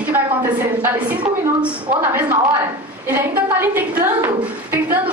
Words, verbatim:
O que vai acontecer? Dali cinco minutos, ou na mesma hora, ele ainda está ali tentando, tentando